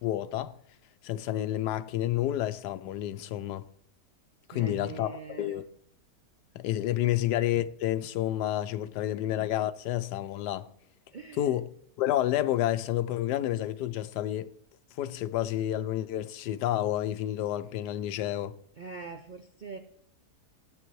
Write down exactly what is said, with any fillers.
vuota, senza né le macchine né nulla e stavamo lì, insomma. Quindi in Eh, realtà poi, che... eh, le prime sigarette, insomma, ci portavi le prime ragazze, eh, stavamo là. Tu, però all'epoca, essendo un po' più grande, mi sa che tu già stavi forse quasi all'università o avevi finito appena al liceo. Eh, forse